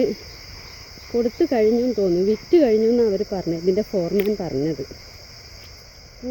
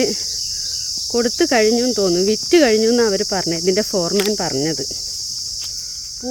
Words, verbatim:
കൊടുത്തു കഴിഞ്ഞു തോന്നുന്നു, വിറ്റ് കഴിഞ്ഞു എന്നാണ് അവർ പറഞ്ഞത്, ഇതിൻ്റെ ഫോർമാൻ പറഞ്ഞത്.